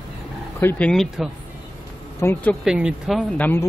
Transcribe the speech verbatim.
거의 백 미터, 동쪽 백 미터, 남북